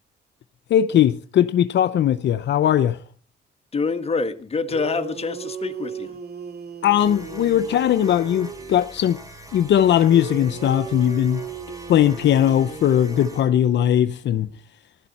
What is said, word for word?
Hey Keith, good to be talking with you. How are you? Doing great. Good to have the chance to speak with you. Um, we were chatting about you've got some, you've done a lot of music and stuff, and you've been playing piano for a good part of your life. And